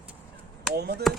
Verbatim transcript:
Olmadı.